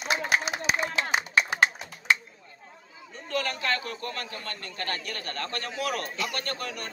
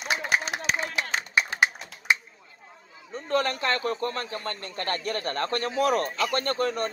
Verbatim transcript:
Nun dolan kai ko ko man kan man nin kada jira tala akonya moro akonya ko non